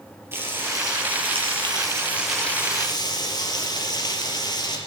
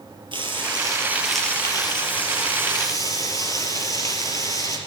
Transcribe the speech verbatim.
(no speech)